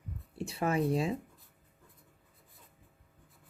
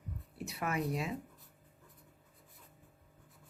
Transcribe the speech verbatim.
itfaiye,